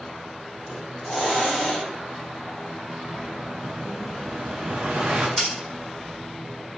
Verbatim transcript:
(no speech)